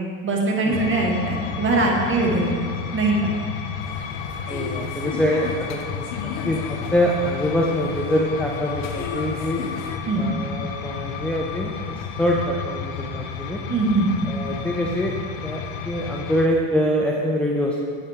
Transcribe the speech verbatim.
बसलेत आणि सगळे ऐकतात किंवा रात्री वगैरे नाही का? कसं आहे फक्त आजोबाच नव्हते तर काका होते जे ते थर्ड काका ते कसे की आमच्याकडे एफ एम रेडिओ असतो